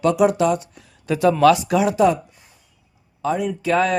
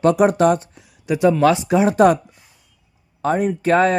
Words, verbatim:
पकडतात, त्याचा मांस काढतात आणि काय